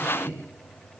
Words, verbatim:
(no speech)